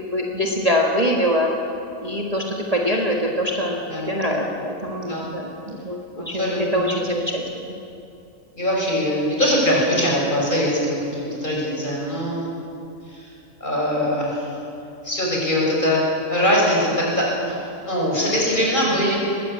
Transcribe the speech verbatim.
для себя выявила, и то, что ты поддерживаешь, это то, что тебе нравится. Поэтому да. Да, очень, это очень замечательно. И вообще, не то, что прям скучаю по советским каким-то традициям, но э, все-таки вот эта разница, тогда, ну, в советские времена были